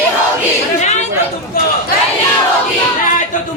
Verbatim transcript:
न्याय तो तुमको, न्याय तो तुम